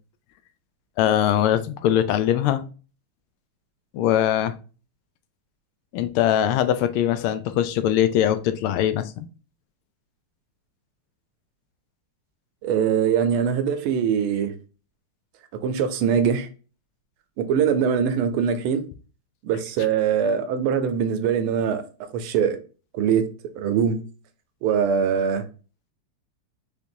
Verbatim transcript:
آه ولازم كله يتعلمها. وانت هدفك ايه مثلا؟ تخش كلية ايه او تطلع ايه مثلا؟ آه، يعني انا هدفي اكون شخص ناجح، وكلنا بنأمل ان احنا نكون ناجحين. بس آه، اكبر هدف بالنسبه لي ان انا اخش كليه علوم و...